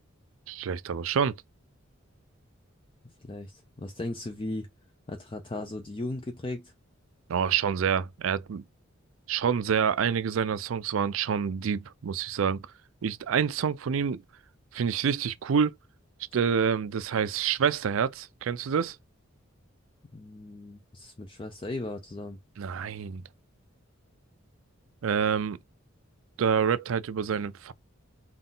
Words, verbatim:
Vielleicht aber schon. Vielleicht. Was denkst du, wie hat Katar so die Jugend geprägt? Oh, schon sehr. Er hat schon sehr, einige seiner Songs waren schon deep, muss ich sagen. Ich, ein Song von ihm finde ich richtig cool. St- Das heißt Schwesterherz. Kennst du das? Hm, was ist mit Schwester Eva zusammen? Nein. Ähm, Da rappt halt über seine Fa-